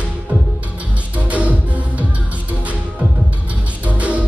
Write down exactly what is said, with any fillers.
(no speech)